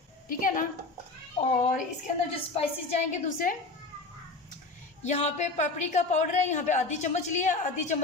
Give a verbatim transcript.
ठीक है ना। और इसके अंदर जो स्पाइसेस जाएंगे दूसरे, यहाँ पे पापड़ी का पाउडर है, यहाँ पे आधी चम्मच लिया, आधी चम्मच